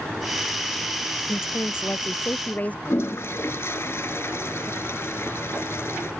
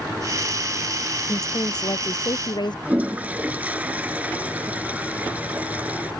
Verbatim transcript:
Contains selected safety race